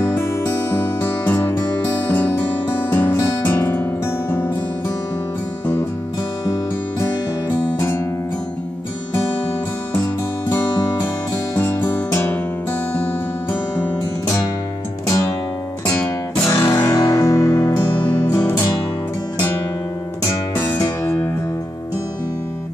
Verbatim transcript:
(no speech)